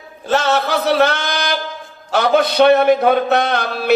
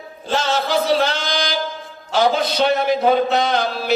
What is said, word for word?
অবশ্যই আমি ধরতাম।